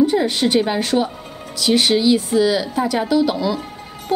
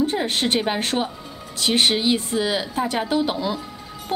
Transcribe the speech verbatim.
这是这般说，其实意思大家都懂。